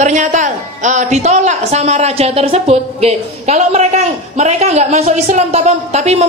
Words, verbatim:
ternyata uh, ditolak sama raja tersebut. Okay. Kalau mereka mereka nggak masuk Islam tapi tapi